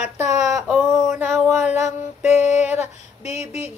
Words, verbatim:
Tao na walang pera, bibig